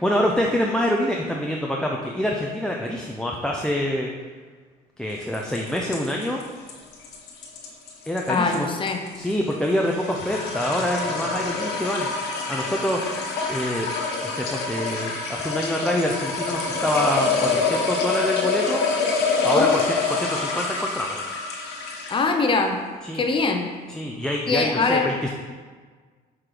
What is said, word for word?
Bueno, ahora ustedes tienen más aerolíneas que están viniendo para acá, porque ir a Argentina era carísimo. Hasta hace, ¿qué será? ¿Seis meses, un año? Era carísimo. Ah, no sé. Sí, porque había re poca oferta. Ahora hay más aerolíneas que van. A nosotros, eh, no sé, porque hace un año atrás ir a Argentina nos costaba cuatrocientos dólares el boleto. Ahora por ciento cincuenta encontramos. Ah, mira, sí. Qué bien. Sí, y hay, y hay no sé, veinte